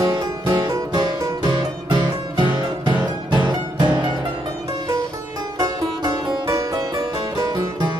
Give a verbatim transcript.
(no speech)